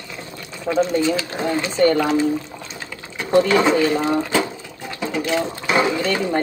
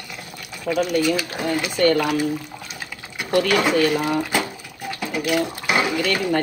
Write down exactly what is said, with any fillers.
குடல்லையும் இது செய்யலாம், பொரியல் செய்யலாம், இதை கிரேவி மாதிரி